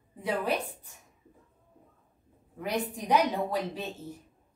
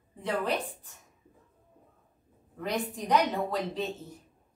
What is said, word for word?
the rest rest ده اللي هو الباقي